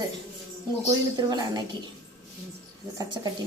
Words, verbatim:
உங்கள் கோயில் திருவிழா அன்னைக்கு கச்சை கட்டி